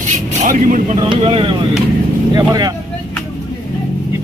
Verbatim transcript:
Argument பண்றவங்க வேலை கிடையாது. ஏன் பாருங்க